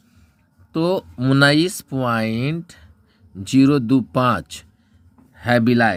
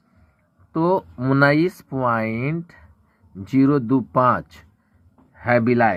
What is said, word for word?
तो उन्नीस point zero दो पाँच है बिलाय।